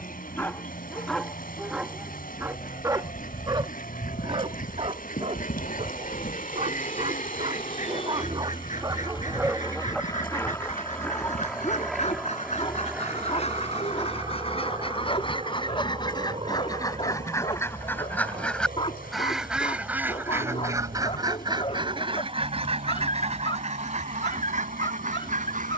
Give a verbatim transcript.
(no speech)